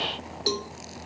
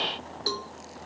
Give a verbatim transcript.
(no speech)